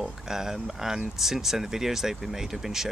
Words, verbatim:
Um, and since then the videos they've been made have been shown